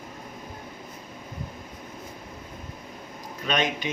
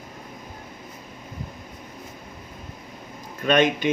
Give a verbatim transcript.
criteria